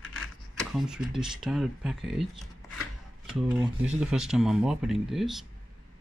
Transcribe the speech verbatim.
comes with this standard package. So this is the first time I'm opening this.